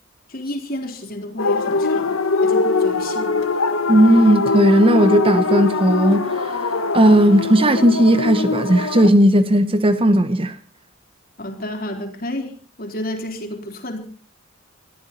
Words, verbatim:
就一天的时间都不会很长，而且会比较有效。嗯，可以了，那我就打算从，嗯、从下个星期一开始吧，这这个星期再再再再放纵一下。好的，好的，可以，我觉得这是一个不错的